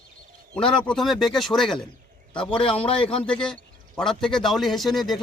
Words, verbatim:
ওনারা প্রথমে বেঁকে সরে গেলেন। তারপরে আমরা এখান থেকে পাড়ার থেকে দাউলি হেসে নিয়ে দেখলাম